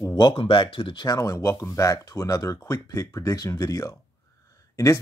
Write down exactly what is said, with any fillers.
Welcome back to the channel and welcome back to another quick pick prediction video. In this